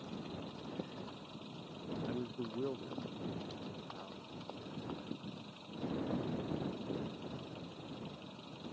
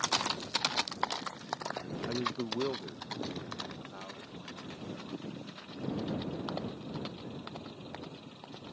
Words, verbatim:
I was bewildered.